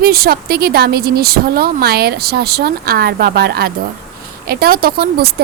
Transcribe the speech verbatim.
পৃথিবীর সবথেকে দামি জিনিস হলো মায়ের শাসন আর বাবার আদর। এটাও তখন বুঝতে